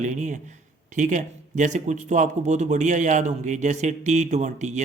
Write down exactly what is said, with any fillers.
लेनी है, ठीक है। जैसे कुछ तो आपको बहुत बढ़िया याद होंगे, जैसे टी ट्वेंटी, ये